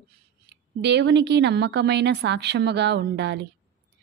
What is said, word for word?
దేవునికి నమ్మకమైన సాక్ష్యముగా ఉండాలి.